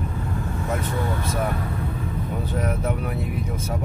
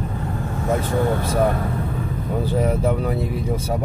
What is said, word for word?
большого пса. Он же давно не видел собак.